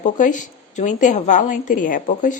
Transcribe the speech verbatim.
épocas, de um intervalo entre épocas,